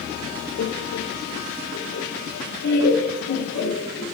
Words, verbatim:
(no speech)